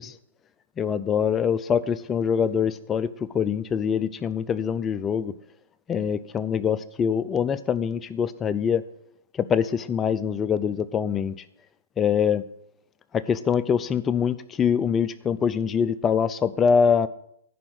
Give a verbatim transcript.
Eu adoro. O Sócrates foi um jogador histórico pro Corinthians e ele tinha muita visão de jogo, é, que é um negócio que eu honestamente gostaria que aparecesse mais nos jogadores atualmente. É, a questão é que eu sinto muito que o meio de campo hoje em dia ele tá lá só pra